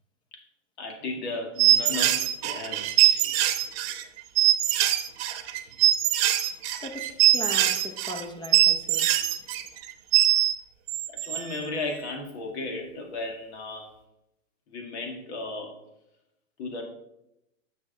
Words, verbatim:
I did uh, none of them. That is classic college life, I say. That's one memory I can't forget when uh, we went uh, to the